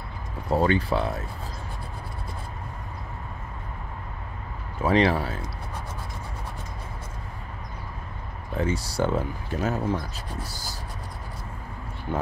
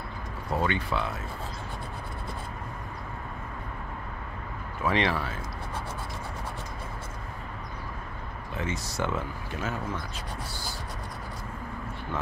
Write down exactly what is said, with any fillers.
forty-five, twenty-nine, thirty-seven. Can I have a match, please?